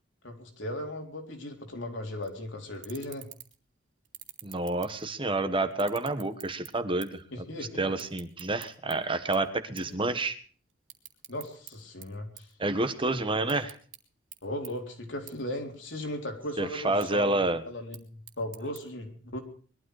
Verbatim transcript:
A costela é uma boa pedida pra tomar com uma geladinha com a cerveja, né? Nossa senhora, dá até água na boca, você tá doido. A costela assim, né? A- Aquela até que desmanche. Nossa senhora. É gostoso demais, né? Ô, louco, fica filé, hein? Não precisa de muita coisa, Você só joga no faz sal, ela ela no sal grosso de bruto.